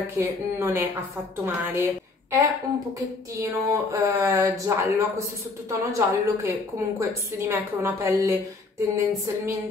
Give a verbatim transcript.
che non è affatto male. È un pochettino eh, giallo, ha questo sottotono giallo che comunque su di me, che ho una pelle tendenzialmente